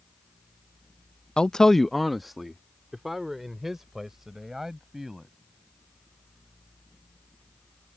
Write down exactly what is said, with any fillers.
I'll tell you honestly, if I were in his place today, I'd feel it.